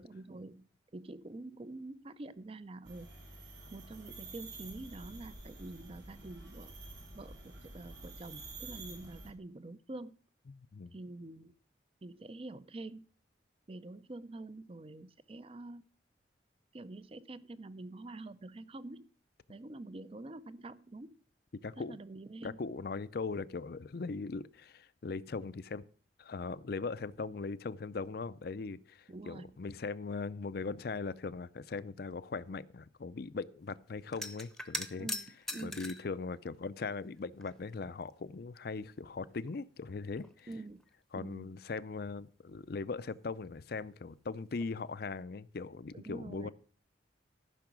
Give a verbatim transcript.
Xong rồi thì chị cũng cũng phát hiện ra là ở một trong những cái tiêu chí đó là phải nhìn vào gia đình của vợ của, của chồng, tức là nhìn vào gia đình của đối phương Ừm. thì mình sẽ hiểu thêm về đối phương hơn, rồi sẽ uh, kiểu như sẽ xem xem là mình có hòa hợp được hay không ấy. Đấy cũng là một yếu tố rất là quan trọng, đúng. Thì các Rất là cụ đồng ý với các em. cụ nói cái câu là kiểu lấy lấy chồng thì xem ờ, lấy vợ xem tông, lấy chồng xem giống, đúng không? Đấy thì Đúng rồi. kiểu mình xem ờ, một người con trai là thường là phải xem người ta có khỏe mạnh, có bị bệnh vặt hay không ấy, kiểu như thế. Ừ. Ừ. Bởi vì thường là kiểu con trai mà bị bệnh vặt đấy là họ cũng hay kiểu khó tính ấy, kiểu như thế. Ừ. Còn xem ờ, lấy vợ xem tông thì phải xem kiểu tông ty họ hàng ấy, kiểu những kiểu mối quan